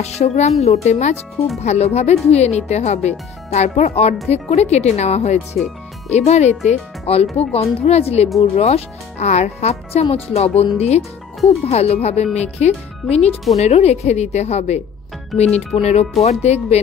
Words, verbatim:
পাঁচশো গ্রাম লোটে মাছ খুব ভালোভাবে ধুয়ে নিতে হবে, তারপর অর্ধেক করে কেটে নেওয়া হয়েছে। এবার এতে অল্প গন্ধরাজ লেবুর রস আর হাফ চামচ লবণ দিয়ে খুব ভালোভাবে মেখে মিনিট পনেরো রেখে দিতে হবে। মিনিট পনেরো পর দেখবেন